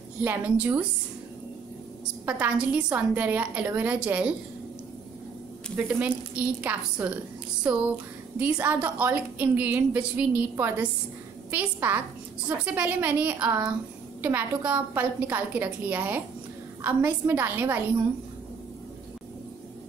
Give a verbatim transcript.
lemon juice, Patanjali Saundarya aloe vera gel, vitamin E capsule. So these are the all ingredients which we need for this face pack. So सबसे पहले मैंने tomato का pulp निकाल के रख लिया है. अब मैं इसमें डालने वाली हूँ